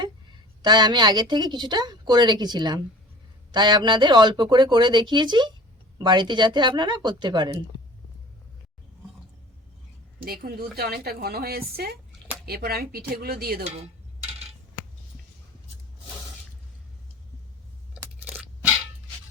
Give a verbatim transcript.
তাই আমি আগে থেকে কিছুটা করে রেখেছিলাম, তাই আপনাদের অল্প করে করে দেখিয়েছি বাড়িতে যাতে আপনারা করতে পারেন। দেখুন দুধটা অনেকটা ঘন হয়ে এসছে, এরপর আমি পিঠেগুলো দিয়ে দেবো।